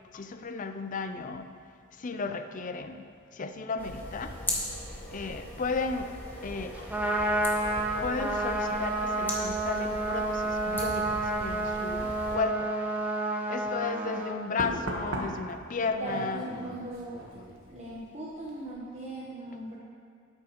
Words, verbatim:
si sufren algún daño, si lo requieren, si así lo amerita, eh, pueden, eh, pueden solicitar que se les instale prótesis biónicas en su cuerpo. Esto es desde un brazo, desde una pierna.